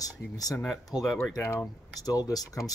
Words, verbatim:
You can send that, pull that right down. Still, this comes